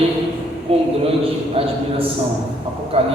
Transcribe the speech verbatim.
com grande admiração. Apocalipse